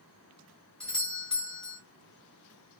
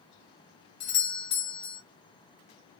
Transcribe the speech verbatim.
(no speech)